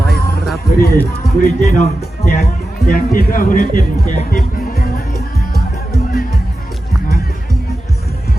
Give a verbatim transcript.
ครับบุรีบุรีเจ๊น้องแจกแจกทิปแล้วบุรีเจ๊แจกทิป